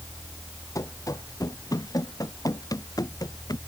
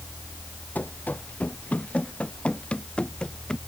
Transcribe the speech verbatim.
(no speech)